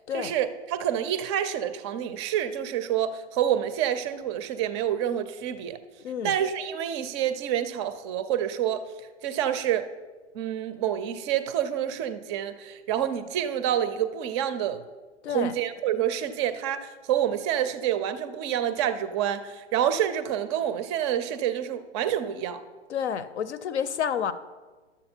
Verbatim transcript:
就对。是它可能一开始的场景是就是说和我们现在身处的世界没有任何区别，但嗯。是因为一些机缘巧合，或者说就像是，嗯，某一些特殊的瞬间，然后你进入到了一个不一样的空对。间，或者说世界，它和我们现在的世界有完全不一样的价值观，然后甚至可能跟我们现在的世界就是完全不一样。对，我就特别向往。